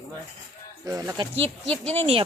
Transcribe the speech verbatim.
เออแล้วก็จิบจิบอยู่ในเนี่ย